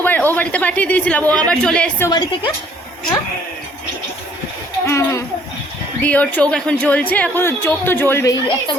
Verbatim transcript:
ও বাড়িতে পাঠিয়ে দিয়েছিলাম, ও আবার চলে এসছে ও বাড়ি থেকে। হ্যাঁ হুম দিয়ে ওর চোখ এখন জ্বলছে, এখন চোখ তো জ্বলবেই, একটা